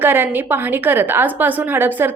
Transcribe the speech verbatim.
अधिकाऱ्यांनी पाहणी करत आजपासून हडपसर